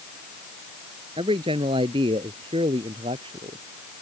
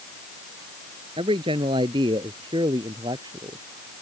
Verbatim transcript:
Every general idea is purely intellectual.